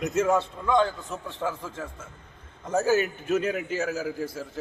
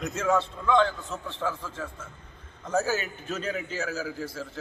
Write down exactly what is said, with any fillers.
ప్రతి రాష్ట్రంలో ఆ యొక్క సూపర్ స్టార్స్తో చేస్తారు. అలాగే జూనియర్ ఎన్టీఆర్ గారు చేశారు.